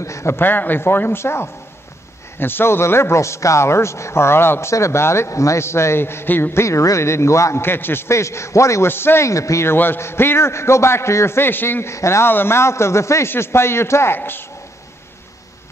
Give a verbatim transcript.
apparently for himself. And so the liberal scholars are upset about it, and they say he, Peter really didn't go out and catch his fish. What he was saying to Peter was, Peter, go back to your fishing, and out of the mouth of the fishes pay your tax.